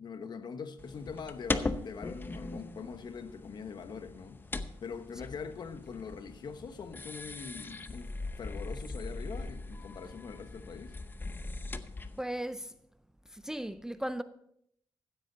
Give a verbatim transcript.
Lo que me pregunto es, es un tema de, de valores, ¿no? Podemos decirle entre comillas de valores, ¿no? Pero ¿tendrá sí. que ver con, con los religiosos? ¿Son, son muy, muy fervorosos allá arriba en, en comparación con el resto del país? Pues sí, cuando